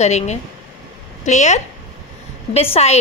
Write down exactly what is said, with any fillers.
करेंगे। Clear? Beside